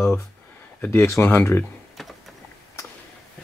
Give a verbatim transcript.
of a D X one hundred.